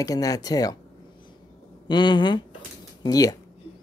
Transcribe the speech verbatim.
Liking that tail. Mm-hmm. Yeah.